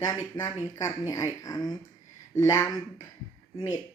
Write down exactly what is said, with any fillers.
gamit namin karne ay ang lamb meat.